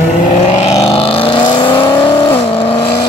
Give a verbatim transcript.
(no speech)